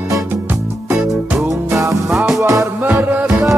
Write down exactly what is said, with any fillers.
Bunga mawar mereka